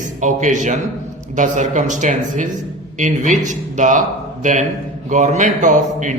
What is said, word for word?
occasion, the circumstances in which the then Government of India